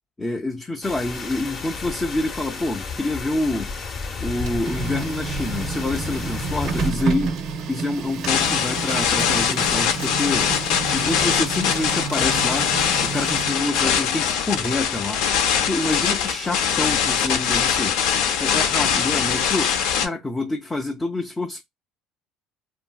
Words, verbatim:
É, tipo, sei lá, en- enquanto você vira e fala, pô, queria ver o, o inverno na China, você vai lá e se teletransporta, isso aí, isso é um, é um ponto que vai pra, pra teletransporte, porque enquanto você simplesmente aparece lá, o cara continua usando, ele tem que correr até lá. Tipo, imagina que chatão que isso deve ser. É, é rápido, é, mas, tipo, caraca, eu vou ter que fazer todo o esforço